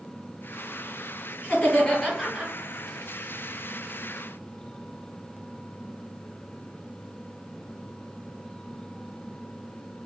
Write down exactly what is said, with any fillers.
(no speech)